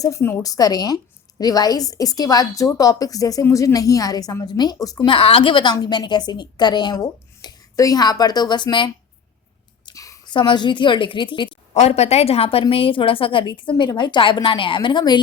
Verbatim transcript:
सिर्फ नोट्स करे हैं रिवाइज। इसके बाद जो टॉपिक्स जैसे मुझे नहीं आ रहे समझ में, उसको मैं आगे बताऊंगी मैंने कैसे करे हैं वो। तो यहाँ पर तो बस मैं समझ रही थी और लिख रही थी। और पता है जहाँ पर मैं थोड़ा सा कर रही थी तो मेरे भाई चाय बनाने आया। मैंने कहा मेरे